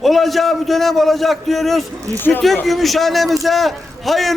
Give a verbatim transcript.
olacağı bir dönem olacak diyoruz. Bütün Gümüşhane'mize hayırlı